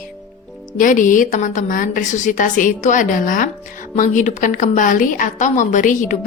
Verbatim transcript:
Jadi, teman-teman, resusitasi itu adalah menghidupkan kembali atau memberi hidup